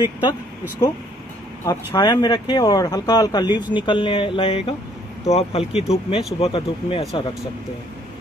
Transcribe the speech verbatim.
Week तक इसको आप छाया में रखें और हल्का हल्का लीव्स निकलने लगेगा तो आप हल्की धूप में, सुबह का धूप में ऐसा रख सकते हैं।